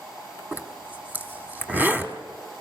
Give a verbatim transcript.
(no speech)